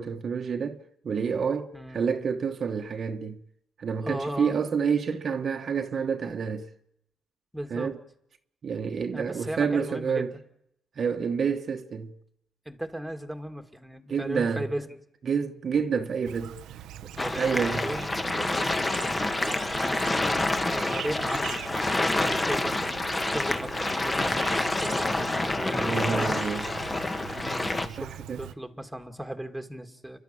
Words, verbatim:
التكنولوجيا ده والAI إمم. خلّاك ت توصل للحاجات دي، أنا ما كانش آه، في آه. أصلًا أي شركة عندها حاجة اسمها data analysis فاهم؟ بالضبط. يعني أنت آآ بس هي مجال وcyber مهم جدًا. security أيوه الembedded system. الdata analysis ده مهم في يعني تقريبًا في أي جدًا، business. جز جدًا في أي business في أي business. الله ينور عليك. صح كده. تطلب مثلًا من صاحب الbusiness